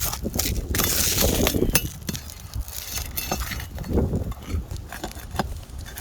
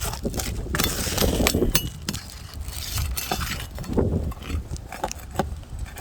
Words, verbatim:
(no speech)